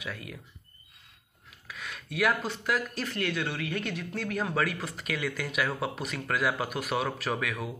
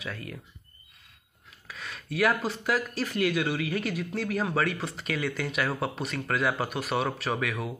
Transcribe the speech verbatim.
चाहिए। यह पुस्तक इसलिए ज़रूरी है कि जितनी भी हम बड़ी पुस्तकें लेते हैं, चाहे वो पप्पू सिंह प्रजापत हो, सौरभ चौबे हो,